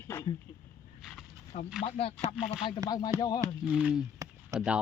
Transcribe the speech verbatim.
bắt được cặp mà thay từ bao mai vô hơn. Ừ. Ở đó